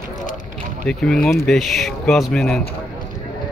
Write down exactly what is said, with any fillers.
iki ming o'n besh gaz menen